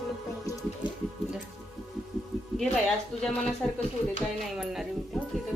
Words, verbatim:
घे बाई, आज तुझ्या मनासारखं सोडे, काही नाही म्हणणार आहे मी. ओके तर